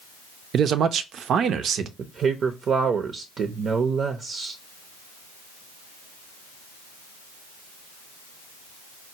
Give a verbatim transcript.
It is a much finer city. The paper flowers did no less.